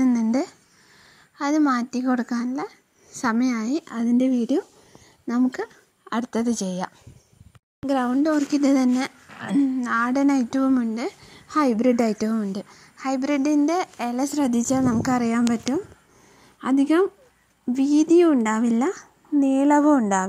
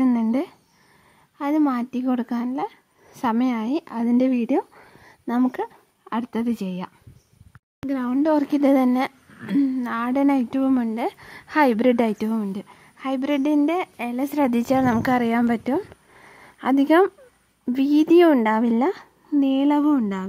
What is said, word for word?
എന്നുണ്ട്. അത് മാറ്റി കൊടുക്കാനുള്ള സമയമായി. അതിൻ്റെ വീഡിയോ നമുക്ക് അടുത്തത് ചെയ്യാം. ഗ്രൗണ്ട് ഓർക്കിഡ് തന്നെ നാടൻ ഐറ്റവുമുണ്ട്, ഹൈബ്രിഡ് ഐറ്റവുമുണ്ട്. ഹൈബ്രിഡിൻ്റെ ഇല ശ്രദ്ധിച്ചാൽ നമുക്കറിയാൻ പറ്റും, അധികം വീതിയും ഉണ്ടാവില്ല, നീളവും ഉണ്ടാവില്ല.